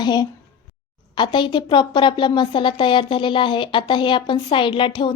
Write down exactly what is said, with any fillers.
आहे. आता इथे प्रॉपर आपला मसाला तयार झालेला आहे. आता हे आपण साईडला ठेवून